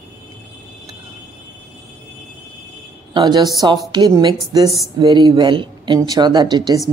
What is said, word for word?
Now just softly mix this very well. Ensure that it is